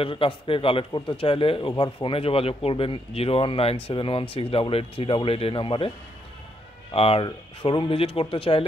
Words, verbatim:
এর কাছ থেকে কালেক্ট করতে চাইলে ওভার ফোনে যোগাযোগ করবেন zero one nine seven one six double eight three double eight এই নাম্বারে। আর শোরুম ভিজিট করতে চাইলে